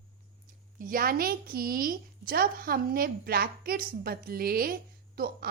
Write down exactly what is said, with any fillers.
यानी कि जब हमने ब्रैकेट्स बदले तो